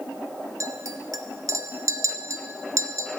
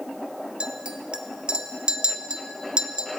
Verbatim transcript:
(no speech)